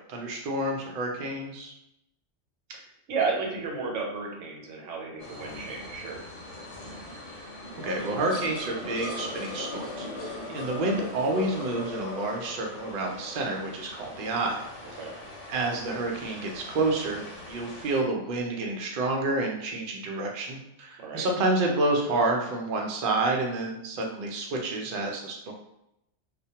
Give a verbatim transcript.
thunderstorms or hurricanes? Yeah, I'd like to hear more about hurricanes and how they make the wind change. Sure. Okay, well, hurricanes are big spinning storms. And the wind always moves in a large circle around the center, which is called the eye. Okay. As the hurricane gets closer, you'll feel the wind getting stronger and changing direction. All right. Sometimes it blows hard from one side and then suddenly switches as the storm.